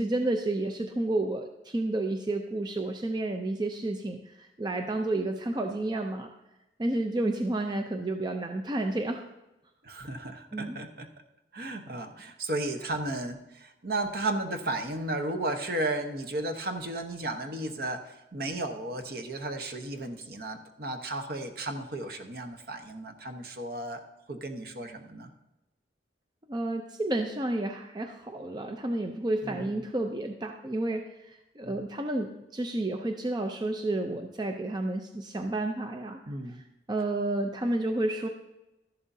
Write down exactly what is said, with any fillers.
真的是也是通过我听的一些故事，我身边人的一些事情来当做一个参考经验嘛。但是这种情况下可能就比较难判这样。嗯。啊，所以他们那他们的反应呢？如果是你觉得他们觉得你讲的例子没有解决他的实际问题呢，那他会他们会有什么样的反应呢？他们说会跟你说什么呢？呃，基本上也还好了，他们也不会反应嗯特别大，因为，呃，他们就是也会知道说是我在给他们想想办法呀，嗯呃，他们就会说